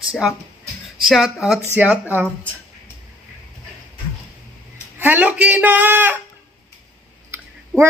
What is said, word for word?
Shout, shout out, shout out. Hello, Kina! Where